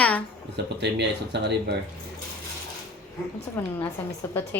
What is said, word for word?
Mesopotami ay sa River. Ano sa man nasa Mesopotami?